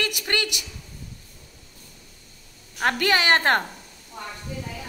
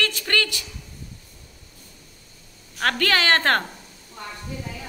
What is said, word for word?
क्रिच क्रिच अब भी आया था।